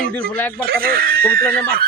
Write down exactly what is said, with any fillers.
একবার করে ছবি তুলে